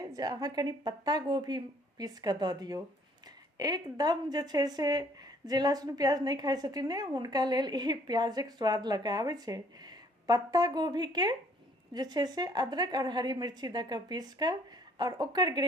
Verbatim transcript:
अहाँ कनी पत्ता गोभी पीस के दऽ दियौ। एकदम जे छै से जे लहसुन प्याज नहीं खाइ छथिन ने हुनका लेल ई प्याजक स्वाद लऽ कऽ आबै छै। पत्ता गोभी के जे छै से अदरक और हरी मिर्ची दऽ कऽ पीस कऽ और ओकर